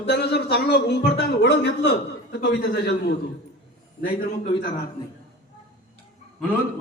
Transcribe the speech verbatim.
शब्दानं जर चांगलं गुंफडताना ओळख घेतलं तर कवितेचा जन्म होतो, नाहीतर मग कविता राहत नाही. म्हणून